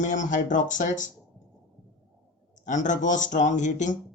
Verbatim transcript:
Aluminum hydroxides undergo strong heating.